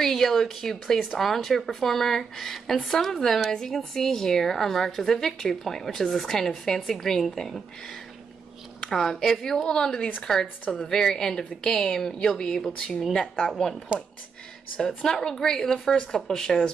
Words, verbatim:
yellow cube placed onto a performer, and some of them, as you can see here, are marked with a victory point, which is this kind of fancy green thing. Um, if you hold on to these cards till the very end of the game, you'll be able to net that one point. So it's not real great in the first couple shows,